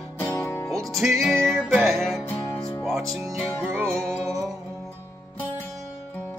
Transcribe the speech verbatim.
hold a tear back, 'cause watching you grow